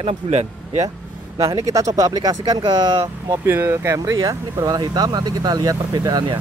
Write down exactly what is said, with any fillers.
enam bulan ya. Nah, ini kita coba aplikasikan ke mobil Camry ya. Ini berwarna hitam, nanti kita lihat perbedaannya.